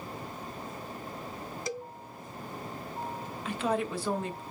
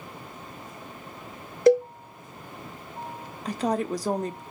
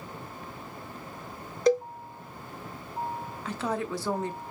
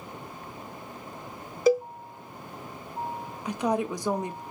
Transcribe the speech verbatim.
I thought it was only